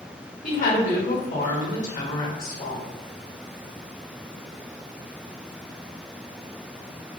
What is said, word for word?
He had a bit of a farm in the Tamarack Swamp.